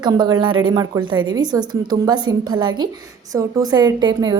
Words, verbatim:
ಕಂಬಗಳನ್ನ ready ಮಾಡ್ಕೊಳ್ತಾ ಇದ್ದೀವಿ. So ತುಂಬ ಸಿಂಪಲ್ಲಾಗಿ ಸೊ ಟೂ ಸೈಡೆಡ್ ಟೇಪ್ನ